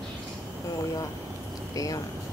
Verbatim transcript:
Oh yeah, damn.